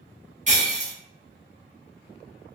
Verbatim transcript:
(no speech)